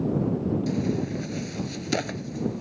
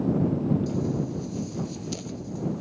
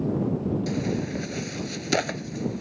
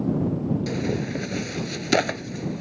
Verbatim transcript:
(no speech)